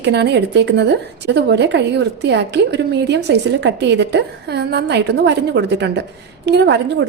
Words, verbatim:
ചിക്കനാണ് എടുത്തേക്കുന്നത്. ഇതുപോലെ കഴുകി വൃത്തിയാക്കി ഒരു മീഡിയം സൈസിൽ കട്ട് ചെയ്തിട്ട് നന്നായിട്ടൊന്ന് വരഞ്ഞു കൊടുത്തിട്ടുണ്ട്. ഇങ്ങനെ വരഞ്ഞു കൊടു